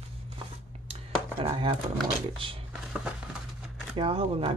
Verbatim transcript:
that I have for the mortgage. Y'all, I hope I'm not